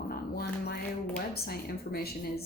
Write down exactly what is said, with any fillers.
On my website information is